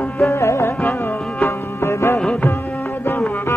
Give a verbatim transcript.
(no speech)